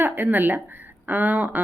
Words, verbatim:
എന്നല്ല, ആ